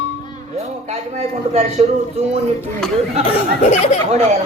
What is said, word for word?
ఏమో కాటిమాయ కుంటుకాడ చెరువు తూము నిట్టు